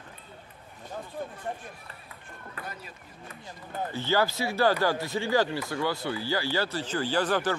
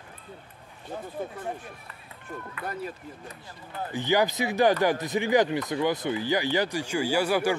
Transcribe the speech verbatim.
Я всегда, да, ты с ребятами согласуй. Я, я-то что, я завтра